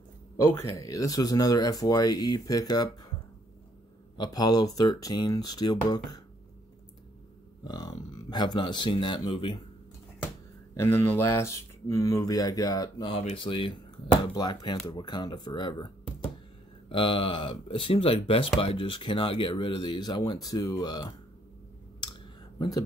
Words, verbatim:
Okay, this was another F Y E pickup. Apollo thirteen Steelbook. Um, have not seen that movie. And then the last movie I got, obviously, uh, Black Panther Wakanda Forever. Uh, it seems like Best Buy just cannot get rid of these. I went to uh, went to